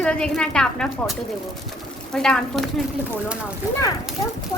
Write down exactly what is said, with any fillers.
যেখানে একটা আপনার ফটো দেবো, ওটা আনফর্চুনেটলি হলো না।